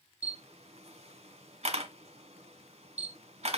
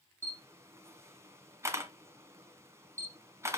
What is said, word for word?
(no speech)